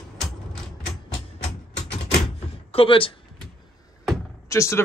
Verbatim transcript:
Cupboard, just to the